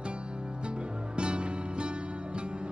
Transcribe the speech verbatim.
(no speech)